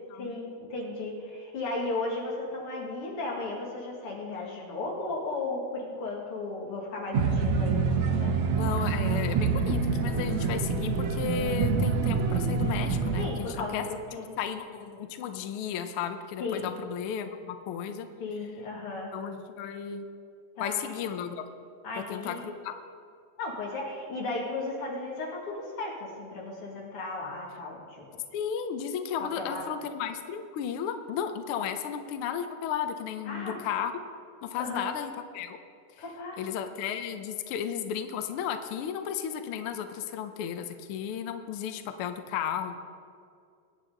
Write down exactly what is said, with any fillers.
Sim, entendi. E aí hoje vocês estão aí, daí amanhã vocês já seguem viagem de novo ou, ou por enquanto vão ficar mais uns dias aí? Não, é, é bem bonito aqui, mas a gente vai seguir porque tem tempo pra sair do México, né? Sim, Porque a por gente não quer causa. tipo, sair no último dia, sabe? Porque depois dá um Sim, problema, alguma coisa. sim, aham. Então a gente vai, vai Tá. seguindo agora Ai, pra que tentar incrível. cruzar. Não, pois é. E daí pros Estados Unidos já tá tudo certo, assim, pra vocês entrar lá e tal, tipo, Sim, dizem que é uma da a papelada. fronteira mais tranquila. Não, então, essa não tem nada de papelada, que nem do Ah, carro, não faz aham. nada de papel. Eles Capaz. até dizem que eles brincam assim, não, aqui não precisa que nem nas outras fronteiras, aqui não existe papel do carro.